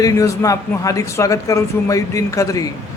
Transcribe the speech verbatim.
ન્યૂઝમાં આપનું હાર્દિક સ્વાગત કરું છું. મયુદ્દીન ખત્રી.